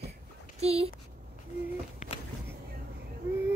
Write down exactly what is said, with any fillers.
Die